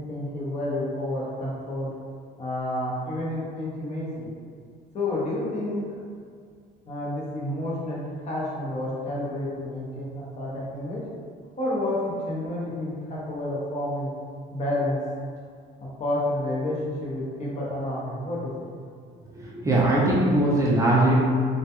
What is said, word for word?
think he will over control, uh, even in intimacy. So, do you think uh, this emotional detachment was deliberate to maintain a certain image, or was he genuinely incapable of forming balanced a personal relationship with people around him? What do you say? Yeah, I think it was a largely